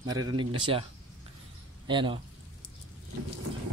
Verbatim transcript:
Maririnig na siya. Ayan o.